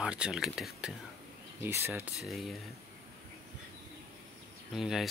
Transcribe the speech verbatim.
बाहर चल के देखते हैं, इस साइड से ये है गाइस।